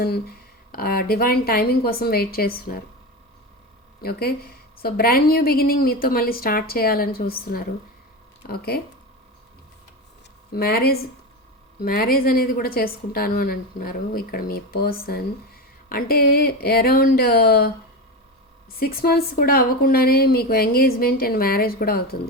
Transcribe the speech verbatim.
Divine timing కోసం wait చేస్తున్నారు. Okay, so brand new beginning మీతో మళ్ళీ స్టార్ట్ చేయాలని చూస్తున్నారు. ఓకే, మ్యారేజ్ మ్యారేజ్ అనేది కూడా చేసుకుంటాను అని అంటున్నారు ఇక్కడ మీ పర్సన్. అంటే అరౌండ్ సిక్స్ మంత్స్ కూడా అవ్వకుండానే మీకు ఎంగేజ్మెంట్ అండ్ మ్యారేజ్ కూడా అవుతుంది.